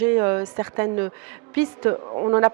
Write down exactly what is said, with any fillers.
J'ai, heu, certaines pistes, on en a